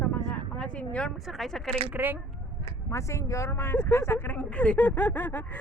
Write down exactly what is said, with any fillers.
Basta mga, mga senior, magsakay sa kring-kring. Mga senior, magsakay sa kring-kring.